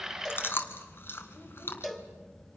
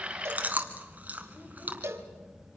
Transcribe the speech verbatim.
(no speech)